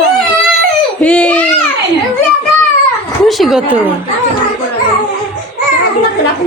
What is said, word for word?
খুশি কত